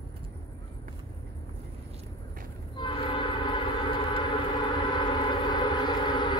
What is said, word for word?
(no speech)